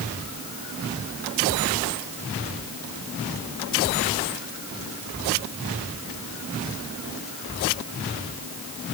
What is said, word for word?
(no speech)